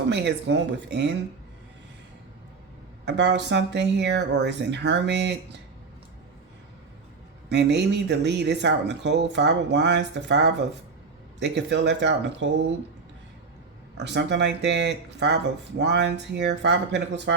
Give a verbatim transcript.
soulmate has gone within about something here, or is in Hermit, and they need to leave this out in the cold. Five of Wands, the five of, they could feel left out in the cold or something like that. Five of Wands here, Five of Pentacles, five